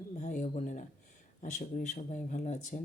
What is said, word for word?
ভাই ও বোনেরা, আশা করি সবাই ভালো আছেন।